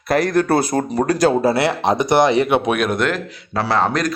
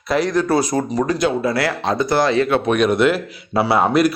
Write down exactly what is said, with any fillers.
கைது two shoot முடிஞ்ச உடனே அடுத்ததாக இயக்க போகிறது நம்ம அமீர்